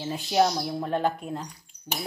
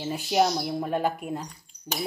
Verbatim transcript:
Yan na siya, yung malalaki na.